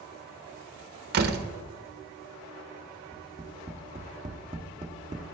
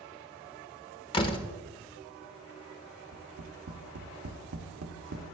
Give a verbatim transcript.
(no speech)